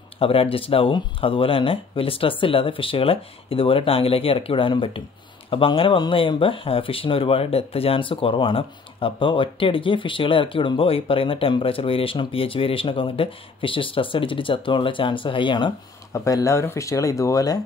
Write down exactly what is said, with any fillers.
അവർ adjusted ആവും. അതുപോലെ തന്നെ വലിയ സ്ട്രെസ് ഇല്ലാതെ ഫിഷുകളെ ഇതുപോലെ ടാങ്കിലേക്ക് ഇറക്കി വിടാനും പറ്റും. അപ്പോൾ അങ്ങനെ വന്നു കഴിയുമ്പോൾ ഫിഷിന് ഒരുപാട് ഡെത്ത് ചാൻസ് കുറവാണ്. അപ്പോൾ ഒറ്റയടിക്ക് ഫിഷുകളെ ഇറക്കി വിടുമ്പോൾ ഈ പറയുന്ന ടെമ്പറേച്ചർ വേരിയേഷനും പി എച്ച് വേരിയേഷനൊക്കെ വന്നിട്ട് ഫിഷ് സ്ട്രെസ് അടിച്ചിട്ട് ചത്തുവാനുള്ള ചാൻസ് ഹൈ ആണ്. അപ്പോൾ എല്ലാവരും ഫിഷുകളെ ഇതുപോലെ